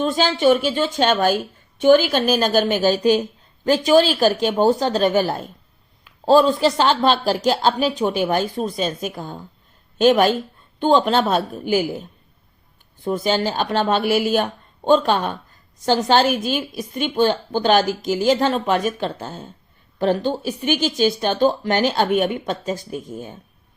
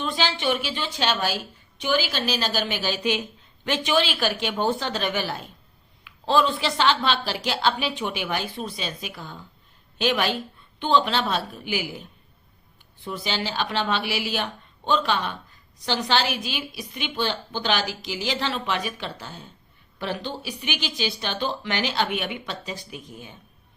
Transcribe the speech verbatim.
सूरसेन चोर के जो छह भाई चोरी करने नगर में गए थे वे चोरी करके बहुत सा द्रव्य लाए और उसके साथ भाग करके अपने छोटे भाई सूरसेन से कहा, हे भाई तू अपना भाग ले ले। सूरसेन ने अपना भाग ले लिया और कहा, संसारी जीव स्त्री पुत्रादि के लिए धन उपार्जित करता है, परंतु स्त्री की चेष्टा तो मैंने अभी अभी प्रत्यक्ष देखी है।